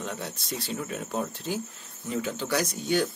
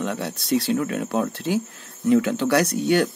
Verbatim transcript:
लगा six into ten power three Newton. तो guys ये